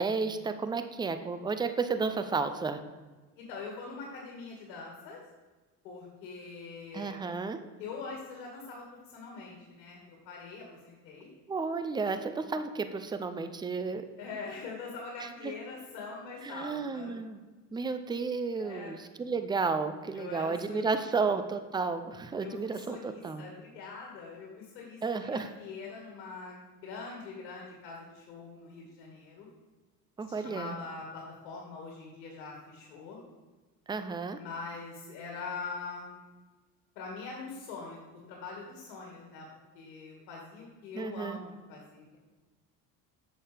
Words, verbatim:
festa, como é que é? Co onde é que você dança salsa? Então, eu vou numa academia de danças, porque Aham. eu antes eu já dançava profissionalmente, né, eu parei, aposentei. Olha, você dançava o quê profissionalmente? É, eu dançava gafieira, samba e salsa. Meu É. Deus, que legal, que Eu legal, era solista. admiração total, Eu fui admiração total. solista, obrigada. Eu fui solista de Aham. gafieira numa grande, grande casa de show no Rio de Janeiro, se Olha. chamava Plataforma, hoje em dia já fechou. Aham. Mas era pra mim era um sonho, o trabalho dos sonhos, né, porque eu fazia o que eu Aham. amo fazer.